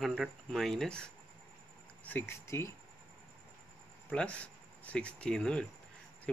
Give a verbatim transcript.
hundred minus sixty plus sixty എന്ന് വരും.